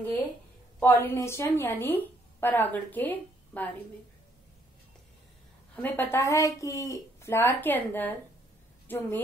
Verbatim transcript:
Pollination यानी परागण के बारे में। हमें पता है कि फ्लावर के अंदर जो मेल